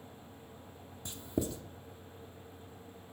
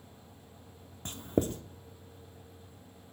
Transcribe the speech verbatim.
(no speech)